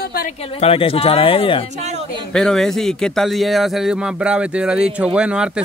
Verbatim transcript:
Para que, lo para que escuchara ella. Pero ves, y qué tal si ella hubiera salido más brava y te hubiera dicho, bueno, Arte,